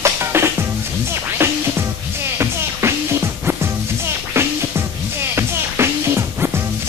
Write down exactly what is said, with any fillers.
(no speech)